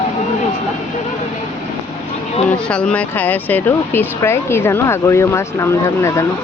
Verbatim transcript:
চালমাই খাই আছে। এইটো ফিছ ফ্ৰাই কি জানো, সাগৰীয় মাছ নাম জানো নাজানো।